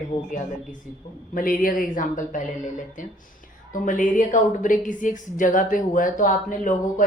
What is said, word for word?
हो गया अगर किसी को, मलेरिया का एग्जाम्पल पहले ले लेते हैं, तो मलेरिया का आउटब्रेक किसी एक जगह पे हुआ है तो आपने लोगों को